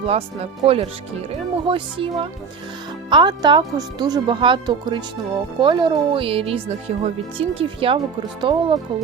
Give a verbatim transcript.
власне, колір шкіри мого сіва, а також дуже багато коричневого кольору і різних його відтінків я використовувала, коли